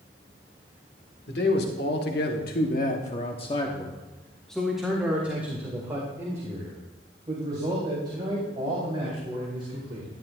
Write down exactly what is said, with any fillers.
The day was altogether too bad for outside work, so we turned our attention to the hut interior, with the result that tonight all the matchboarding is complete.